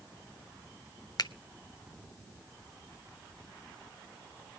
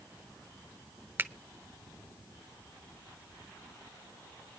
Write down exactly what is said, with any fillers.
(no speech)